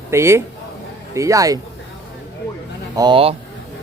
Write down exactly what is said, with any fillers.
ตีตีใหญ่อ๋อ